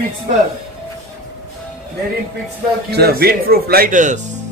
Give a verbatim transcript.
Pittsburgh. Made in Pittsburgh, U S A. Sir, wait for flighters.